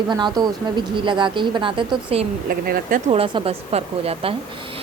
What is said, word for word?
बनाओ तो उसमें भी घी लगा के ही बनाते हैं तो सेम लगने लगता है, थोड़ा सा बस फ़र्क हो जाता है।